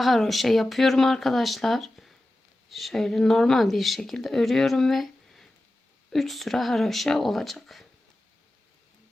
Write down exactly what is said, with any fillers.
haroşa yapıyorum arkadaşlar. Şöyle normal bir şekilde örüyorum ve üç sıra haroşa olacak.